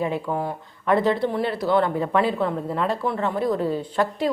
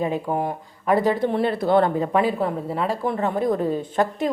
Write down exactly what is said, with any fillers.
கிடைக்கும், அடுத்தடுத்து முன்னெடுத்துக்கோ, நம்ம இதை பண்ணியிருக்கோம், நம்மளுக்கு இது நடக்கும்ன்ற மாதிரி ஒரு சக்தி